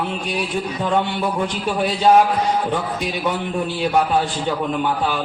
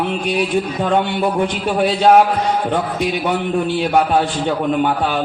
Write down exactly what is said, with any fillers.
অঙ্গে যুদ্ধারম্ভ ঘোষিত হয়ে যাক। রক্তের গন্ধ নিয়ে বাতাস যখন মাথা